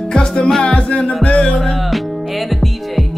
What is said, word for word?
Customizing the building. And the D J.